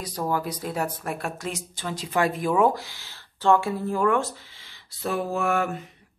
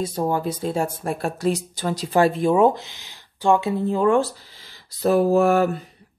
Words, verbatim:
So obviously that's like at least twenty-five euro, talking in euros. So um,